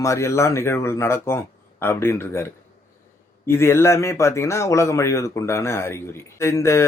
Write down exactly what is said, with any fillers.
மாதிரியெல்லாம் நிகழ்வுகள் நடக்கும் அப்படின்னு இருக்காரு. இது எல்லாமே பார்த்தீங்கன்னா உலகம் அழிவதற்கு உண்டான அறிகுறி. இந்த